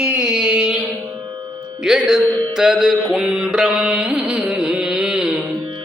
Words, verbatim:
எடுத்தது குன்றம்